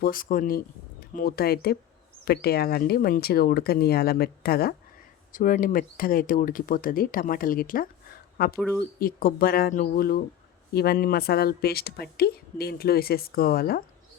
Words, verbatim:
పోసుకొని మూత అయితే పెట్టేయాలండి. మంచిగా ఉడకనియాల మెత్తగా. చూడండి మెత్తగా అయితే ఉడికిపోతుంది టమాటాలు గిట్లా. అప్పుడు ఈ కొబ్బరి, నువ్వులు ఇవన్నీ మసాలాలు పేస్ట్ పట్టి దీంట్లో వేసేసుకోవాలా.